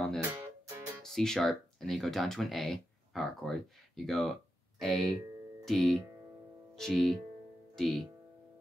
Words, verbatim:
on the C sharp, and then you go down to an A power chord. You go A, D, G, D,